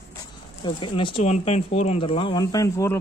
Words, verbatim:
Okay next one point four வந்துடலாம். one point four